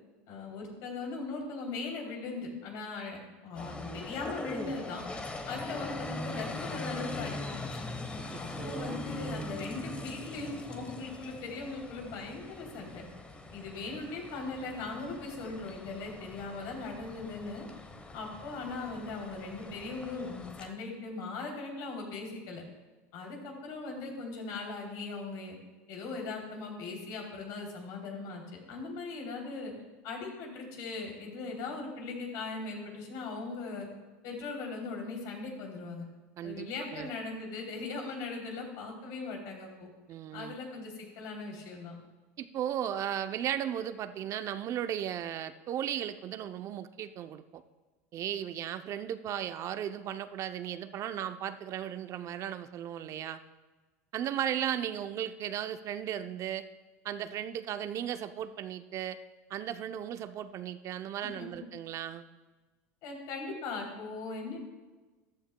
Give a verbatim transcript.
அ ஒருத்தங்க வந்து இன்னொருத்தவங்க மேல விழுந்து, ஆனா அ தெரியாம விழுந்தது தான். அதுல ஒருத்தருக்கு ரத்த அளவுக்கு அடிபட்டுருச்சு. அப்போ வந்து அந்த ரெண்டு வீட்லயும் அவங்களுக்குள்ள பெரியவங்களுக்குள்ள பயங்கர சண்டை. இது வேணும்னே பண்ணல. நாங்களும் போய் சொல்றோம். இதெல்லாம் தெரியாம தான் நடந்ததுன்னு. அப்போ ஆனா வந்து அவங்க ரெண்டு பெரியவங்களும் சண்டையிட்டு மாதக்கணக்குல அவங்க பேசிக்கல. அதுக்கப்புறம் வந்து கொஞ்ச நாள் ஆகி அவங்க ஏதோ எதார்த்தமா பேசி அப்புறம் தான் அது சமாதானமா ஆச்சு. அந்த மாரி ஏதாவது அடிபட்டுருச்சு, இது ஏதாவது ஒரு பிள்ளைக்கு காயம் ஏற்பட்டுருச்சுன்னா, அவங்க பெற்றோர்கள் வந்து உடனே சண்டைக்கு வந்துருவாங்க. அது விளையாட்டுல கண்டிப்பாங்க. நடந்தது, தெரியாம நடந்ததெல்லாம் பார்க்கவே மாட்டாங்க அப்போ. ம். அதெல்லாம் கொஞ்சம் சிக்கலான விஷயம் தான். இப்போ அ விளையாடும்போது பார்த்தீங்கன்னா, நம்மளுடைய தோழிகளுக்கு வந்து நம்ம ரொம்ப முக்கியத்துவம் குடுப்போம். "ஏய்! இவ என் ஃப்ரெண்டுப்பா, யாரும் எதுவும் பண்ணக்கூடாது. நீ எது பண்ணாலும் நான் பார்த்துக்கிறேன்" அப்படின்ற மாரிலாம் நம்ம சொல்லுவோம் இல்லையா? அந்த மாரிலாம் நீங்க உங்களுக்கு ஏதாவது ஃப்ரெண்ட் இருந்து, அந்த ஃப்ரெண்டுக்காக நீங்க சப்போர்ட் பண்ணிட்டு, அந்த ஃப்ரெண்ட் உங்களுக்கு சப்போர்ட் பண்ணிட்டு, அந்த மாரிலாம் நடந்திருக்குங்களா? அ கண்டிப்பா. இப்போ என்ன